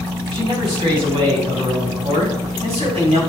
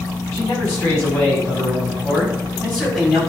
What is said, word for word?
She never strays away of her own accord, and certainly no